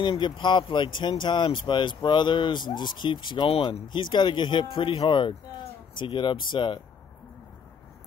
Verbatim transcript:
him get popped like ten times by his brothers and just keeps going. He's got to get hit pretty hard to get upset.